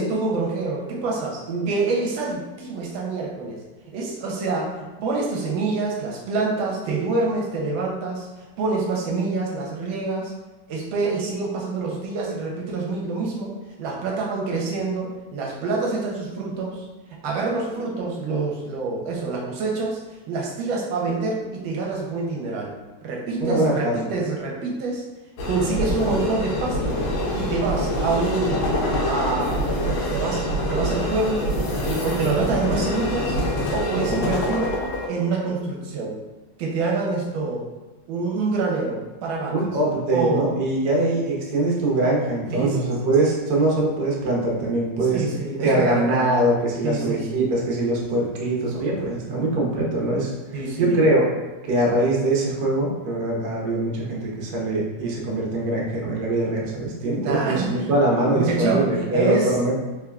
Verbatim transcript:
Estuvo gronjero. ¿Qué pasa? Que él es adictivo esta miércoles. Es, o sea, pones tus semillas, las plantas, te duermes, te levantas, pones más semillas, las riegas, esperas y siguen pasando los días y repites lo mismo. Las plantas van creciendo, las plantas echan sus frutos, agarran los frutos, los, lo, eso, las cosechas, las tiras a vender y te ganas buen dineral. Repites, repites, repites, consigues un montón de pasta y te vas a un a, te vas, te vas al pueblo y te lo gastas en unas semillas o puedes invertir en una construcción que te hagan esto, un, un granero para vacas. Un update, ¿no? Y ya ahí extiendes tu granja, entonces, sí, o sea, puedes, no solo puedes plantar, también puedes sí, sí, crear ganado, que si sí, las ovejitas, que si los puerquitos, oye, pues está muy completo, ¿no? Es, sí, sí. Yo creo que a raíz de ese juego, de verdad, ha habido mucha gente que sale y se convierte en granjero en la vida real, ¿sabes? Tiene nah, toda la mano disponible. Es,